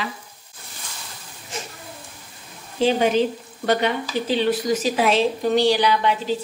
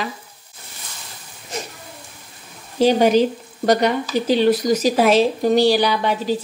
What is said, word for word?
हे भरीत बघा किती लुसलुसीत आहे. तुम्ही याला बाजरीची